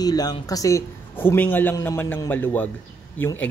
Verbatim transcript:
lang kasi huminga lang naman ng maluwag yung